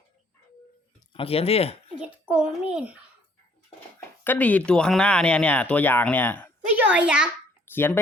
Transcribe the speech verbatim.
เอาเขียนสิยึดโกมินก็ดีตัวข้างหน้าเนี่ยเนี่ยตัวอย่างเนี่ยไม่ย่อยักษ์เขียนไป